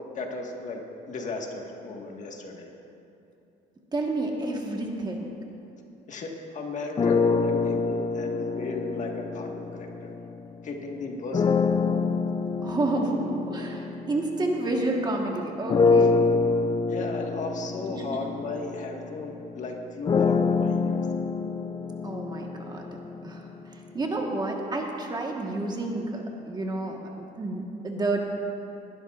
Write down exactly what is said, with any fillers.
That was like disaster moment yesterday. Tell me everything. A man tried to protect people and behaved like a cartoon character, hitting the person. Oh, instant visual comedy. Okay. Yeah, and also hard my headphone like flew out of my ears. Oh my God. You know what? I tried using, uh, you know, the